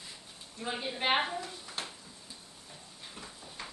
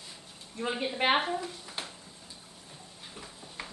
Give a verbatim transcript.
You want to get in the bathroom?